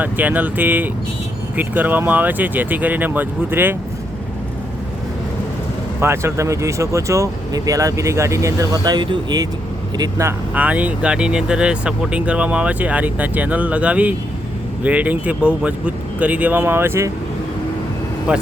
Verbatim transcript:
ચેનલથી fit કરવામાં આવે છે, જેથી કરીને મજબૂત રહે। પાછળ તમે જોઈ શકો છો, મેં પહેલાં પેલી ગાડીની અંદર બતાવ્યું હતું એ જ રીતના આની ગાડીની અંદર સપોર્ટિંગ કરવામાં આવે છે। આ રીતના ચેનલ લગાવી વેલ્ડિંગથી બહુ મજબૂત કરી દેવામાં આવે છે।